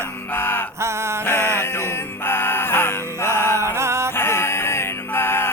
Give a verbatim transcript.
Tumba, tumba, tumba.